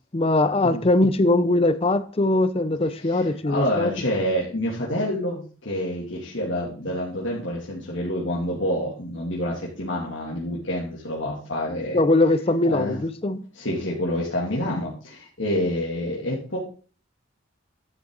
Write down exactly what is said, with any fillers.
Ma altri amici con cui l'hai fatto? Sei andato a sciare? Ci sei Allora, stati? c'è mio fratello che, che scia da, da tanto tempo, nel senso che lui quando può, non dico una settimana, ma il weekend se lo va a No, fare. quello che sta a Milano, eh, giusto? sì, sì, quello che sta a Milano. E, e poi